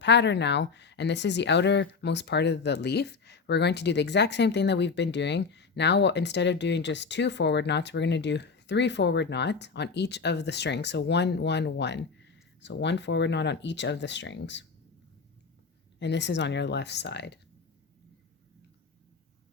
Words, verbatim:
pattern now, and this is the outermost part of the leaf. We're going to do the exact same thing that we've been doing. Now, instead of doing just two forward knots, we're going to do three forward knots on each of the strings. So one, one, one. So one forward knot on each of the strings. And this is on your left side.